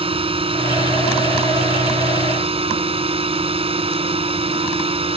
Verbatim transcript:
(no speech)